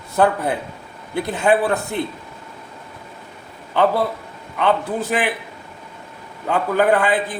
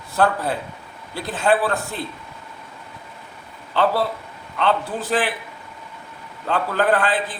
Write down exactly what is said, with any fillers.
सर्प है, लेकिन है वो रस्सी। अब आप दूर से आपको लग रहा है कि